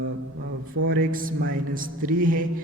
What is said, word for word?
four x minus three है,